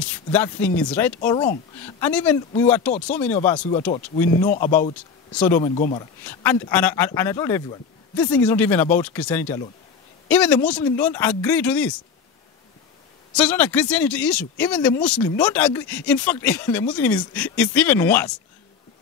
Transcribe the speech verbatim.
that thing is right or wrong. And even we were taught, so many of us, we were taught, we know about Sodom and Gomorrah. And, and, and, and I told everyone, this thing is not even about Christianity alone. Even the Muslims don't agree to this. So it's not a Christianity issue. Even the Muslim don't agree. In fact, even the Muslim is, is even worse.